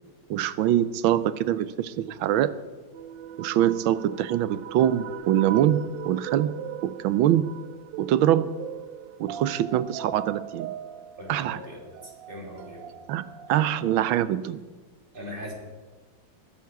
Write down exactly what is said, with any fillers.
وشوية سلطة كده بالفلفل الحراق، وشوية سلطة طحينة بالثوم والليمون والخل والكمون، وتضرب وتخش تنام تصحى بعد تلات أيام. يا أحلى نهار حاجة. ابيض، يا نهار ابيض. أحلى حاجة في الدنيا. انا حاسس